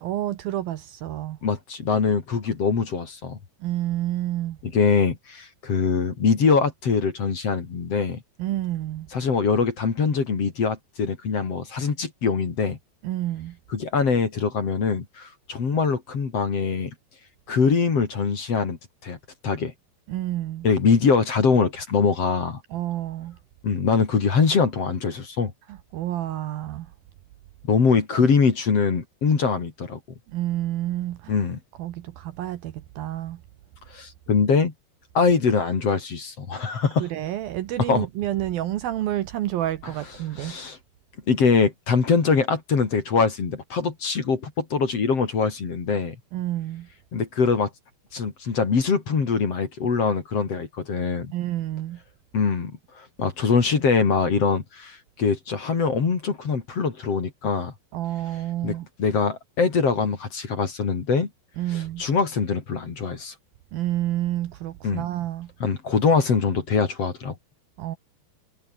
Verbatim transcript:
어 들어봤어. 맞지? 나는 그게 너무 좋았어. 음. 이게 그 미디어 아트를 전시하는데 음. 사실 뭐 여러 개 단편적인 미디어 아트는 그냥 뭐 사진 찍기용인데 음. 그게 안에 들어가면은 정말로 큰 방에 그림을 전시하는 듯해, 듯하게. 음. 이렇게 미디어가 자동으로 계속 넘어가. 어. 음, 나는 그게 한 시간 동안 앉아 있었어. 우와. 너무 이 그림이 주는 웅장함이 있더라고. 음. 음. 거기도 가봐야 되겠다. 근데 아이들은 안 좋아할 수 있어. 그래? 어, 애들이면은 영상물 참 좋아할 것 같은데. 이게 단편적인 아트는 되게 좋아할 수 있는데 막 파도 치고 폭포 떨어지고 이런 걸 좋아할 수 있는데 음. 근데 그런 막 진- 진짜 미술품들이 막 이렇게 올라오는 그런 데가 있거든. 음. 음, 막 조선시대에 막 이런 게 진짜 하면 엄청 큰 한 풀로 들어오니까 근데 어. 내가 애들하고 한번 같이 가봤었는데 음. 중학생들은 별로 안 좋아했어. 음. 음, 그렇구나. 한 고등학생 정도 돼야 좋아하더라고. 어.